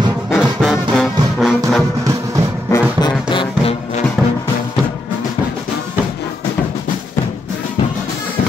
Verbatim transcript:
(no speech)